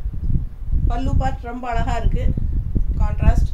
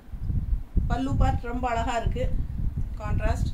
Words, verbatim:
பல்லு பார்ட் ரொம்ப அழகா இருக்கு, கான்ட்ராஸ்ட்.